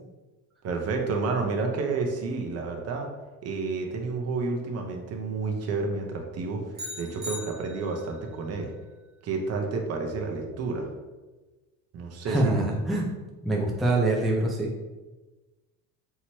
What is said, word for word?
Perfecto, hermano. Mira que sí, la verdad, eh, he tenido un hobby últimamente muy chévere, muy atractivo. De hecho, creo que he aprendido bastante con él. ¿Qué tal te parece la lectura? No sé. Me gusta leer libros, sí.